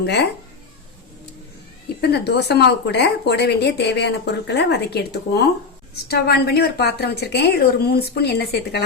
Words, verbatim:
இப்ப இந்த தோசை மாவு கூட போட வேண்டிய தேவையான பொருட்களை வதக்கி எடுத்துக்குவோம். ஸ்டவ் ஆன் பண்ணி ஒரு பாத்திரம் வச்சிருக்கேன். இது ஒரு மூணு ஸ்பூன் எண்ணெய் சேர்த்துக்கலாம்.